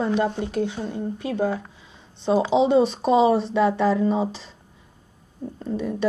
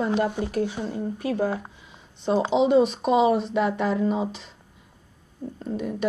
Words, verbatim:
open the application in P B E R. So all those calls that are not that